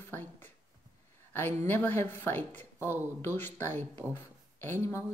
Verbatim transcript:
fight. I never have fight all those type of animals.